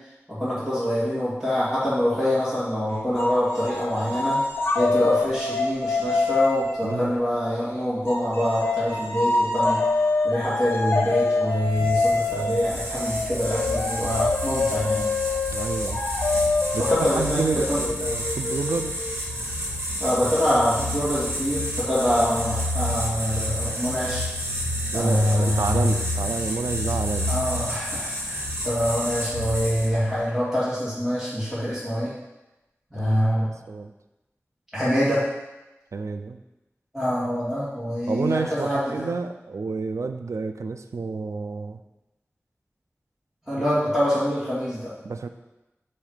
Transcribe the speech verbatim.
ما كنا كده صغيرين وبتاع. حتى الملوخية مثلا لو ناكلها بقى بطريقة معينة، هي تبقى فريش دي مش ناشفة، وتفكرني مم. بقى يوم يوم الجمعة بقى بتعمل في البيت، وكان ريحة تاني البيت وصوت الفرية، كان كده الأكل بيبقى ممتع يعني. ايوه. بتابع بتابع حد الأجنبي ده كله. فود بلوجر؟ آه، بتابع بلوجرز كتير، بتابع آه، منعش. منعش انت آه، عالمي، انت عالمي، منعش ده عالمي. اه بتابع منعش، اللي هو بتاع جاستس سماش، مش فاكر اسمه ايه. اه مش آه، عارف برضه. حميدة. حميد. اه هو ده، هو منعش وكذا حد كده. وحميدة وواد كان اسمه اللي هو بتاع بشاميل الخميس ده. باشا.